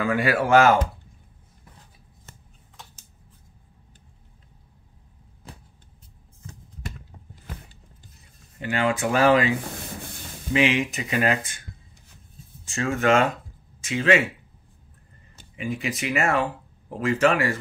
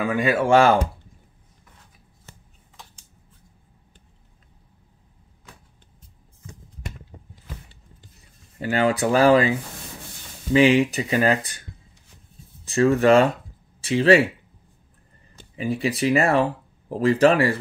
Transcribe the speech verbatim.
I'm going to hit allow. And now it's allowing me to connect to the T V. And you can see now what we've done is